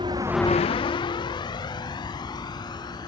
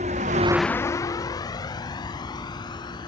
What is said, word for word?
(no speech)